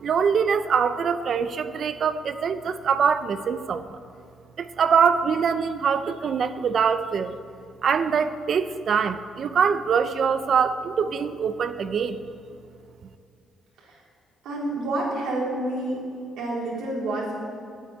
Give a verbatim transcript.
Loneliness after a friendship breakup isn't just about missing someone, it's about relearning how to connect without fear. And that takes time. You can't rush yourself into being open again. And what helped me a little was